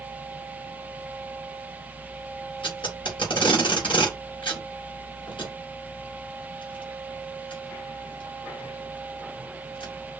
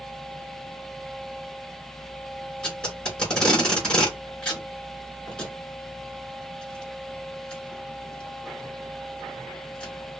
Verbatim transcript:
(no speech)